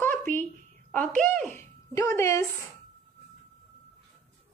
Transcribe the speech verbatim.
copy. Okay, do this.